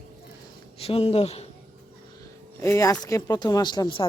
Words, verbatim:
সুন্দর। এই আজকে প্রথম আসলাম।